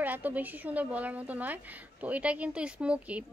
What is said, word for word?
এত বেশি সুন্দর বলার মতো নয়। তো এটা কিন্তু স্মোকি,